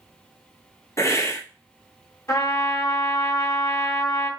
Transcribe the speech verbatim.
(no speech)